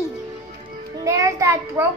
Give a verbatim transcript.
There's that broken